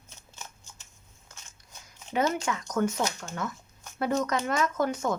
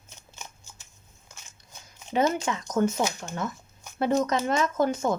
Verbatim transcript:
เริ่มจากคนโสดก่อนเนาะมาดูกันว่าคนโสด